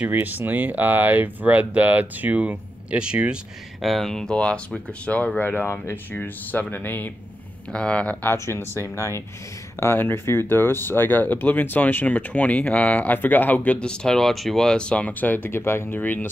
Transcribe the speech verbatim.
recently. I've read the two issues, and the last week or so I read um, issues seven and eight, uh, actually in the same night, uh, and reviewed those. I got Oblivion Song issue number twenty. Uh, I forgot how good this title actually was, so I'm excited to get back into reading this.